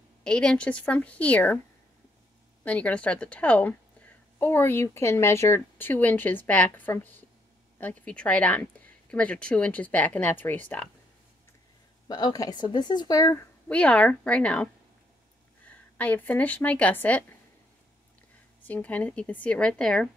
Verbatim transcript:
eight inches from here, then you're going to start the toe, or you can measure two inches back from, like if you try it on, you can measure two inches back and that's where you stop. But okay, so this is where we are right now. I have finished my gusset, so you can kind of, you can see it right there.